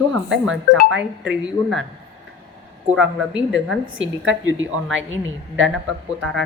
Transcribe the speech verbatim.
itu sampai mencapai triliunan kurang lebih dengan sindikat judi online ini. Dana perputaran